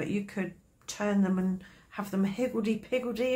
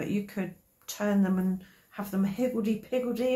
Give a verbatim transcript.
but you could turn them and have them higgledy-piggledy